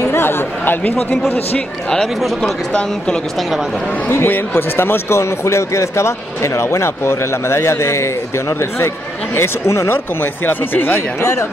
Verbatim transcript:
Al, al mismo tiempo, sí, ahora mismo es con lo que están, con lo que están grabando. Muy bien, Muy bien pues estamos con Julia Gutiérrez Cava. Enhorabuena por la medalla de, de honor del C E C. Es un honor, como decía la propia sí, sí, medalla, ¿no? Claro.